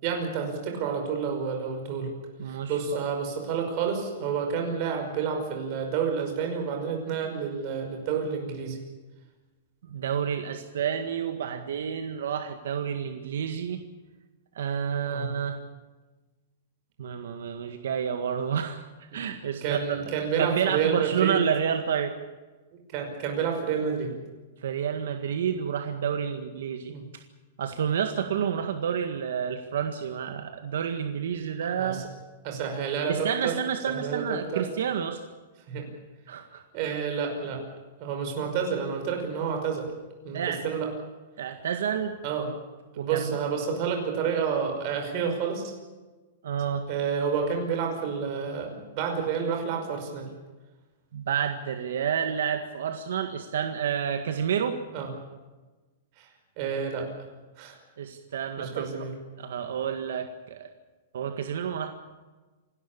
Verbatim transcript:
يعني أنت هتفتكره على طول لو لو قُلته لك. مش بُص هابسّطها لك خالص، هو كان لاعب بيلعب في الدوري الأسباني وبعدين اتنقل لل للدوري الإنجليزي. الدوري الأسباني وبعدين راح الدوري الإنجليزي. آه. آآ ما ما ما مش جاية برضه. استنى كان كان طيب، كان بيلعب في بيلعب في ريال برشلونة والّا مدريد الريال طيب؟ كان كان بيلعب في ريال مدريد. في ريال مدريد وراح الدوري الإنجليزي. إمم. أصلهم يا اسطى كلّهم راحوا الدوري ال الفرنسي، ما الدوري الإنجليزي ده هس أسهّلها لك استنى، أكتر، استنى، استنى، أسهّلها لك استنى، أكتر. كريستيانو يا اسطى. آآ لأ، لأ، هو مش معتزل، أنا قُلت لك إن هو اعتزل، إن اع كريستيانو لأ. اعتزل آه. بُص وكان هابسّطها لك بطريقة أخيرة خالص. آه. آآ هو كان بيلعب في ال بعد الريال راح لعب في أرسنال. بعد الريال لعب في أرسنال، استنى آآ كازيميرو؟ آه. آآ لأ. استنى مش طب كازيميرو. هاقول لك، هو كازيميرو ما راح